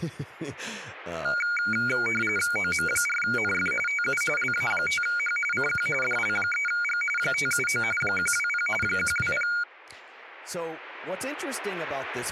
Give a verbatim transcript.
uh, nowhere near as fun as this. Nowhere near. Let's start in college. North Carolina catching six and a half points up against Pitt. So what's interesting about this